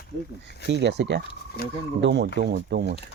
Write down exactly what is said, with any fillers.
কি গাছ এটা? ডোমুজ ডোমুজ ডোমুজ